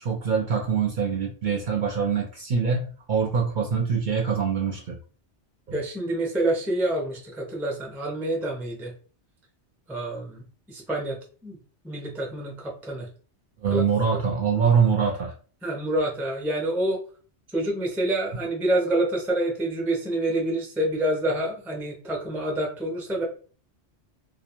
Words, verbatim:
çok güzel bir takım oyunu sergileyip bireysel başarının etkisiyle Avrupa Kupası'nı Türkiye'ye kazandırmıştı. Ya şimdi mesela şeyi almıştık, hatırlarsan Almeida mıydı? Um, İspanya milli takımının kaptanı. Ee, Morata, Alvaro Morata. Ha, Morata. Yani o çocuk mesela hani biraz Galatasaray'a tecrübesini verebilirse, biraz daha hani takıma adapte olursa